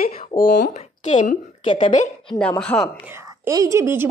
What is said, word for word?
ওম কেম কেতবে নমঃ। এই যে বীজ